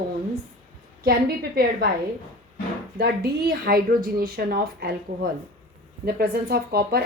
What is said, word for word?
ketones can be prepared by the dehydrogenation of alcohol in the presence of copper